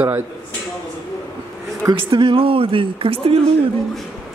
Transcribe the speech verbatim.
Как что мелодии, как что мелодии.